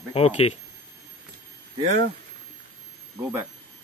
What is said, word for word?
Back okay. Down. Here, go back.